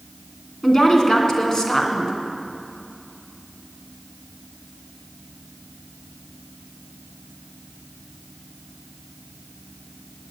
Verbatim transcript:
And Daddy's got to go to Scotland.